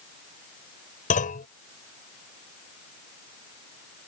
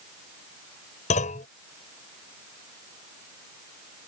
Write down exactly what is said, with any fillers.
(no speech)